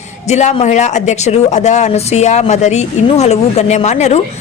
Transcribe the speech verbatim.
ಜಿಲ್ಲಾ ಮಹಿಳಾ ಅಧ್ಯಕ್ಷರು ಆದ ಅನಸೂಯ ಮದರಿ ಇನ್ನೂ ಹಲವು ಗಣ್ಯಮಾನ್ಯರು